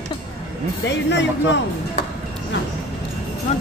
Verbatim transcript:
There you know you know.